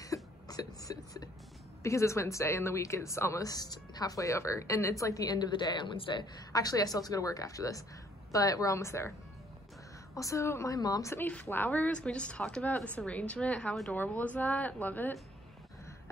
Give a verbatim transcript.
because it's Wednesday and the week is almost halfway over and it's like the end of the day on Wednesday. Actually, I still have to go to work after this, but we're almost there. Also, my mom sent me flowers. Can we just talk about this arrangement? How adorable is that? Love it.